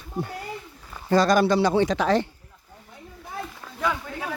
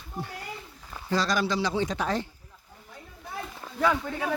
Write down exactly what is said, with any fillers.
Nakakaramdam na akong itatae. Yan, pwede ka na.